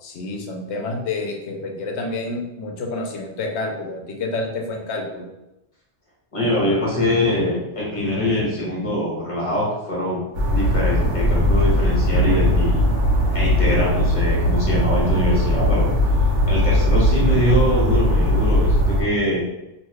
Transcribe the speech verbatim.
Sí, son temas de, que requiere también mucho conocimiento de cálculo. ¿A ti qué tal te fue en cálculo? Bueno, yo, yo pasé el primero y el segundo relajados que fueron diferentes, de cálculo diferencial y, y- e integral, no sé cómo se llamaba en tu universidad, pero el tercero sí me dio duro, me dio duro. Siento que